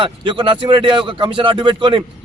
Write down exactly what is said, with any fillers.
ఈ యొక్క నరసింహారెడ్డి యొక్క కమిషన్ అడ్డు పెట్టుకొని